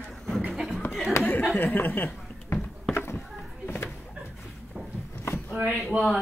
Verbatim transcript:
Okay. All right, well.